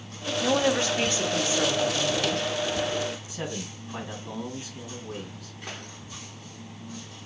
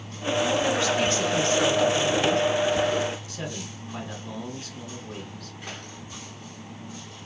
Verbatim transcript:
No one ever speaks of himself out here. Seven, by that long, smelling waves.